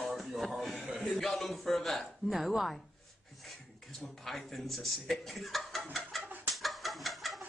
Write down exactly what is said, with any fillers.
You're a horrible person. You got a number for a vet? No, why? Because my pythons are sick.